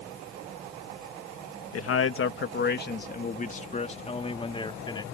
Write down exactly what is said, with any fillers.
It hides our preparations and will be dispersed only when they are finished.